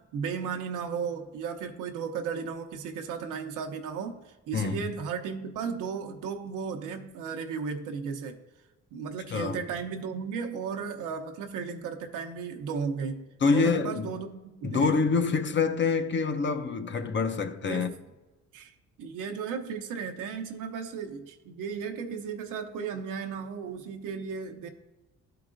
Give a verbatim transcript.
बेईमानी ना हो या फिर कोई धोखाधड़ी ना हो, किसी के साथ नाइंसाफी ना हो। इसलिए हम्म। हर टीम के पास दो दो वो होते हैं रिव्यू एक तरीके से। मतलब अच्छा। खेलते टाइम भी दो होंगे और अ, मतलब फील्डिंग करते टाइम भी दो होंगे। तो ये दोनों के पास दो दो होते दो हैं। रिव्यू फिक्स रहते हैं कि मतलब घट बढ़ सकते ये हैं? ये जो है फिक्स रहते हैं, इसमें बस यही है कि किसी के साथ कोई अन्याय ना हो, उसी के लिए